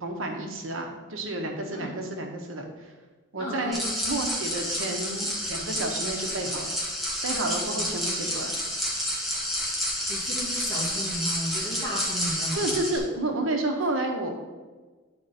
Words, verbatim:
重返意识啊，就是有两个字、两个字、两个字的。我在你默写的前两个小时内就背好，背好了过后全部写出来。你是不是小心啊？我觉得大声一样。是是是，我我跟你说，后来我